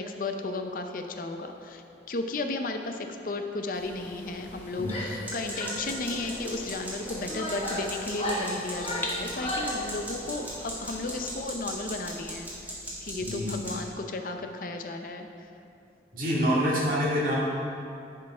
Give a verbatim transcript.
Next birth होगा वो काफ़ी अच्छा होगा। क्योंकि अभी हमारे पास एक्सपर्ट पुजारी नहीं है, हम लोग का इंटेंशन नहीं है कि उस जानवर को बेटर बर्थ देने के लिए वो बलि दिया जाता है। तो आई थिंक हम लोगों को अब हम लोग इसको नॉर्मल बना दिए हैं कि ये तो भगवान को चढ़ा कर खाया जा रहा है। जी, नॉनवेज खाने के नाम